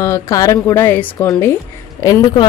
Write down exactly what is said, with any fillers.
కారం కూడా వేసుకోండి. ఎందుకు